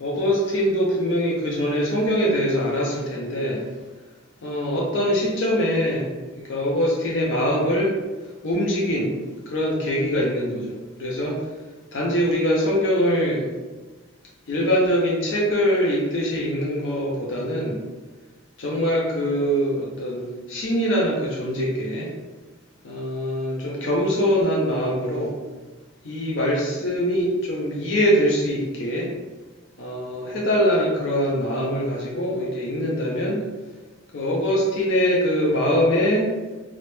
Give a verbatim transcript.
어거스틴도 분명히 그 전에 성경에 대해서 알았을 텐데 어, 어떤 시점에 그러니까 어거스틴의 마음을 움직인 그런 계기가 있는 거죠. 그래서 단지 우리가 성경을 일반적인 책을 읽듯이 읽는 것보다는 정말 그 어떤 신이라는 그 존재께 어, 좀 겸손한 마음으로 이 말씀이 좀 이해될 수 있게 어, 해달라는 그러한 마음을 가지고 이제 읽는다면 그 어거스틴의 그 마음에